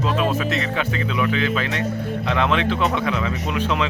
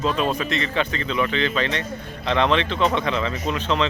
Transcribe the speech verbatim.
গত বছর টিকিট কাটছে কিন্তু লটারি পাই নাই। আর আমার একটু কপাল খারাপ, আমি কোনো সময়